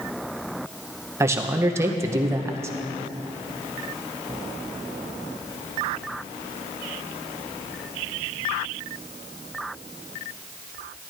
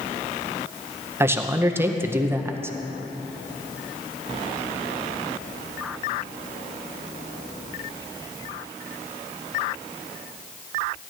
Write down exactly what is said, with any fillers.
I shall undertake to do that.